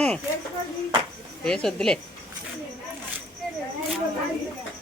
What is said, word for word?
వేసి వద్దులే.